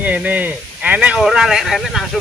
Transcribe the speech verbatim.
Ini enek ora lek enek langsung